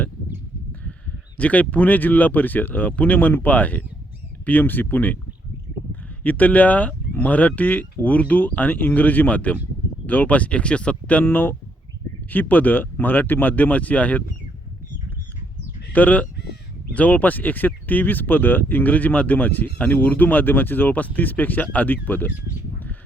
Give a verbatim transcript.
जे काही पुणे जिल्हा परिषद पुणे मनपा आहे, पी एम सी पुणे, इथल्या मराठी, उर्दू आणि इंग्रजी माध्यम जवळपास एकशे सत्त्याण्णव ही पदं मराठी माध्यमाची आहेत, तर जवळपास एकशे तेवीस पदं इंग्रजी माध्यमाची आणि उर्दू माध्यमाची जवळपास तीसपेक्षा अधिक पदं.